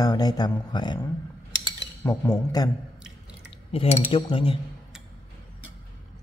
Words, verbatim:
Vào đây tầm khoảng một muỗng canh, với thêm chút nữa nha.